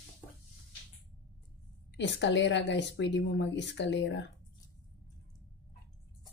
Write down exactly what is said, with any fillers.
Eskalera guys, pwede mo mag-eskalera.